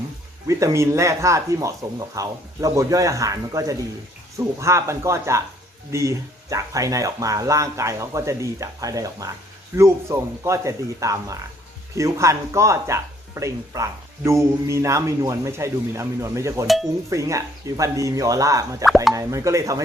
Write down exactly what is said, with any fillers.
วิตามินแร่ธาตุที่เหมาะสมกับเขาระบบย่อยอาหารมันก็จะดีสุขภาพมันก็จะดีจากภายในออกมาร่างกายเขาก็จะดีจากภายในออกมารูปทรงก็จะดีตามมาผิวพรรณก็จะเปล่งปลั่งดูมีน้ำมีนวลไม่ใช่ดูมีน้ำมีนวลไม่ใช่คนฟุ้งฟิ้งอ่ะผิวพรรณดีมีออร่ามาจากภายในมันก็เลยทำให้